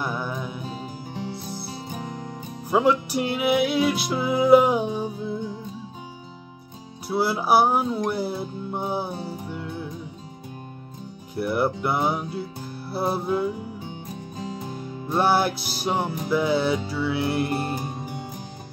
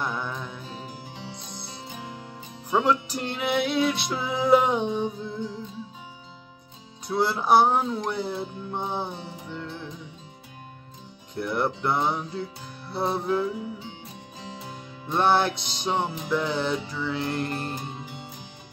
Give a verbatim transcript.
From a teenage lover to an unwed mother, kept undercover like some bad dream.